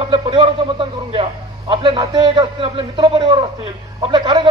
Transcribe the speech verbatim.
आपल्या परिवाराचं मतदान करून घ्या. आपले नातेवाईक असतील, आपले मित्र परिवार असतील, आपल्या कार्यकर्ते